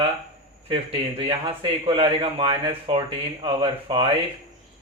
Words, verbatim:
fifteen, तो यहाँ से इक्वल आ जाएगा माइनस फोर्टीन ओवर फाइव